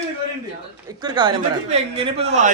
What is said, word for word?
ഇക്കൊരു കാര്യം പറയാം.